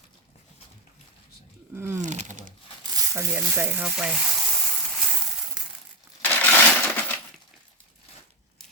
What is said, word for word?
อืมเอาเหรียญใส่เข้าไป